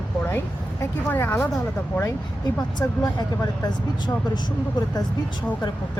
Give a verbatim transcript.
পড়াই, একেবারে আলাদা আলাদা পড়াই। এই বাচ্চাগুলো একেবারে তাজবিদ সহকারে সুন্দর করে তাজবিদ সহকারে পড়তে